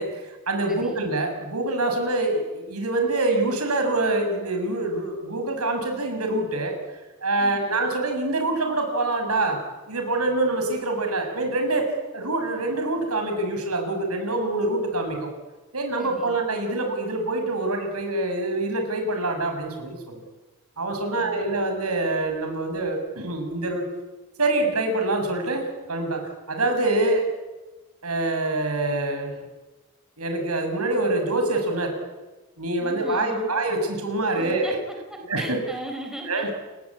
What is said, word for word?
அந்த சரி. Googleல Google நான் சொன்னேன் இது வந்து யூசுவலா ரு இது ரு ரு Google காமிச்சது இந்த ரூட்டு. அ ம். நான் சொன்னேன் இந்த ரூட்ல கூட போலாம்டா. இது போனா இன்னும் நம்ம சீக்கிரம் போயிடலாம். ஐ மீன் ரெண்டு ரூட் ரெண்டு ரூட் காமிக்கும் யூசுவலா Google ரெண்டோ மூணு ரூட் காமிக்கும். ஏய் நம்ம சரி. போலாம்டா. இதுல போ இதுல போயிட்டு ஒரு வாட்டி ட்ரை இதுல ட்ரை பண்ணலாம்டா அப்படின்னு சொல்லி சொன்னேன். அவன் சொன்னான் இல்ல வந்து நம்ம வந்து இந்த ரூட் சரி ட்ரை பண்ணலாம்னு சொல்லிட்டு கிளம்பிட்டான். அதாவது அ எனக்கு அதுக்கு முன்னாடி ஒரு ஜோசியர் சொன்னார். நீ வந்து ம்ஹ்ம். வாய் வாய வச்சுன்னு சும்மா இரு.